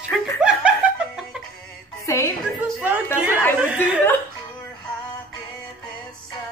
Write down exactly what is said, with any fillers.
Same? This is so cute. That's what I would do though.